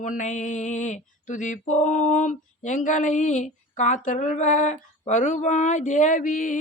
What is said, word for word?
உன்னை துதிப்போம், எங்களை காத்தருள்வ வருவாய் தேவி.